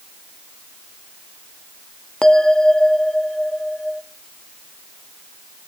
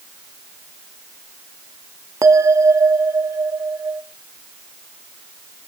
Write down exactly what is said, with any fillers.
(no speech)